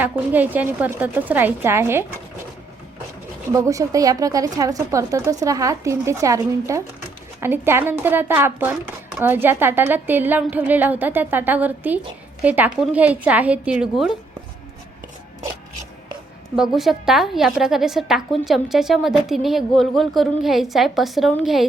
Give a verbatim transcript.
टाकून घ्यायचे आणि परततच राहायचं आहे। बघू शकता या प्रकारे छान असं परततच राहा तीन ते चार मिनटं। आणि त्यानंतर आता आपण ज्या ताटाला तेल लावून ठेवलेला होता त्या ताटावरती हे टाकून घ्यायचं आहे तिळगुळ। बघू शकता या प्रकारे असं टाकून चमच्याच्या मदतीने हे गोल गोल करून घ्यायचं आहे, पसरवून घ्यायचं।